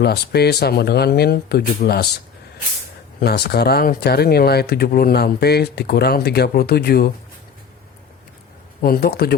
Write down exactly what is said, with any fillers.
P sama dengan min tujuh belas. Nah, sekarang cari nilai tujuh puluh enam P dikurang tiga puluh tujuh. Untuk tujuh